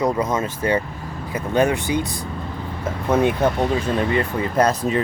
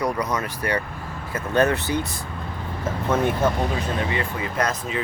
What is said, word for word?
shoulder harness there. Got the leather seats, got plenty of cup holders in the rear for your passengers.